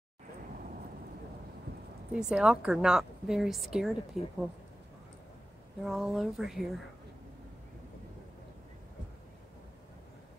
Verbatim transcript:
These elk are not very scared of people. They're all over here.